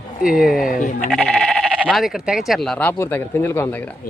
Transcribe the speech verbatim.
మాది ఇక్కడ తెగచెర్ల రాపూర్ దగ్గర పింజలకోన దగ్గర.